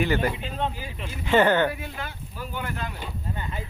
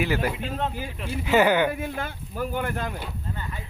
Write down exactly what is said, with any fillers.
दिले तर मग बोलायचं आम्ही